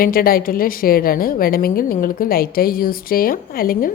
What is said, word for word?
Painted ആയിട്ടുള്ള ഷെയ്ഡാണ്. വേണമെങ്കിൽ നിങ്ങൾക്ക് ലൈറ്റായി യൂസ് ചെയ്യാം, അല്ലെങ്കിൽ